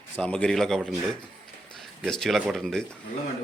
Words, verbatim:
സാമഗ്രികളൊക്കെ അവിടെ ഉണ്ട്, ഗസ്റ്റുകളൊക്കെ അവിടെ ഉണ്ട്.